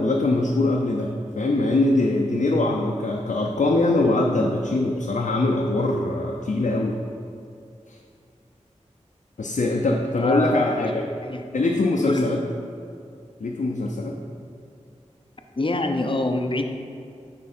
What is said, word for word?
ده كان مشهور قبل ده، فاهم؟ مع ان دي دينيرو ع- ك- كارقام يعني هو عدى الباتشينو بصراحه، عامل ادوار آه، تقيله قوي. بس طب طب اقول لك على حاجه، انت ليك في قول لي. المسلسلات؟ ليك في المسلسلات؟ يعني اه من بعيد